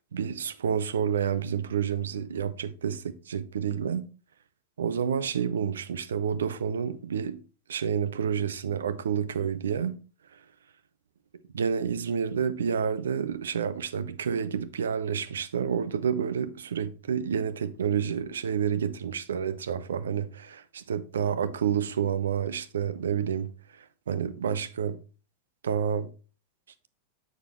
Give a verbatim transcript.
Bir sponsorla, yani bizim projemizi yapacak, destekleyecek biriyle. O zaman şeyi bulmuştum, işte Vodafone'un bir şeyini, projesini, Akıllı Köy diye. Gene İzmir'de bir yerde şey yapmışlar, bir köye gidip yerleşmişler. Orada da böyle sürekli yeni teknoloji şeyleri getirmişler etrafa. Hani işte daha akıllı sulama, işte ne bileyim, hani başka daha